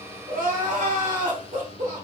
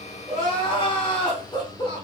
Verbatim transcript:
(no speech)